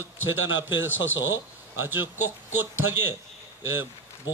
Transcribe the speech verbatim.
재단 앞에 서서 아주 꼿꼿하게 예,